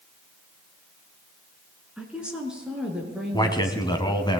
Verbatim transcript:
I guess I'm sorry that brain Why can't you let all that